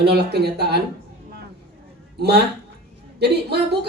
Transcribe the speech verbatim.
menolak kenyataan. Ma. Jadi mabuk